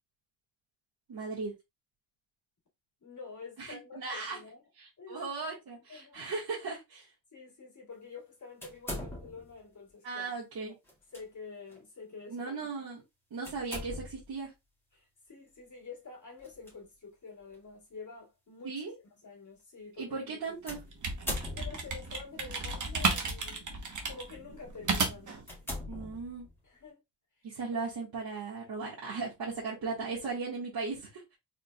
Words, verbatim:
Madrid. No, está en Barcelona. Nah. Sí, sí, sí, porque yo justamente vivo en Barcelona, entonces... Ah, pues, ok. Sé que, sé que eso... No, no, no sabía que eso existía. Sí, sí, sí, y está años en construcción además, lleva muchísimos ¿Sí? años. Sí, ¿y por qué tanto? Pero se estaban terminando y como que nunca terminan. Mm. Quizás lo hacen para robar, para sacar plata, eso harían en mi país.